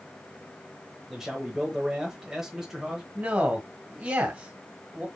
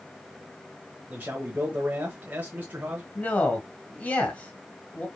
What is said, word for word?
Then shall we build the raft? Asked Mister Hawes. No. Yes. Well,